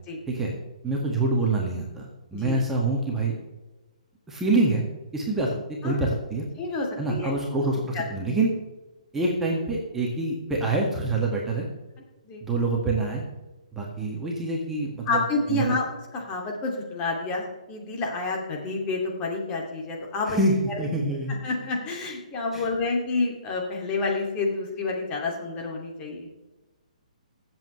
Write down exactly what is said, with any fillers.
जी। ठीक है? मेरे को झूठ बोलना नहीं आता। मैं जी। ऐसा हूँ कि भाई फीलिंग है, किसी भी आ सकती है, कभी हाँ, भी आ सकती है। चेंज हो है ना? सकती है। आप उसको रोक रख सकते हो, लेकिन एक टाइम पे एक ही पे आए तो ज़्यादा बेटर है, जी। दो लोगों पे ना आए। बाकी वही चीज़ है कि मतलब आपने तो मेरा यहाँ उस कहावत को झुठला दिया कि दिल आया गधी पे तो परी क्या चीज़ है। तो आप बल्कि कह रहे हैं कि क्या बोल रहे हैं कि अ, पहले वाली से दूसरी वाली ज़्यादा सुंदर होनी चाहिए।